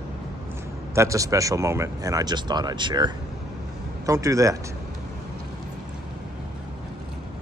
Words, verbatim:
That's a special moment, and I just thought I'd share. Don't do that.